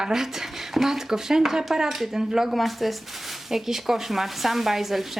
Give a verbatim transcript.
Aparat. Matko, wszędzie aparaty. Ten vlogmas to jest jakiś koszmar. Sam bajzel wszędzie.